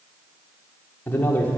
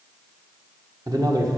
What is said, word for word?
Another